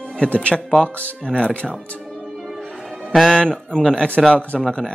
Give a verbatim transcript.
hit the checkbox and add account. And I'm going to exit out because I'm not going to